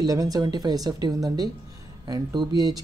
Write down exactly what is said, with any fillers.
eleven seventy-five S F T ఉందండి. And two BH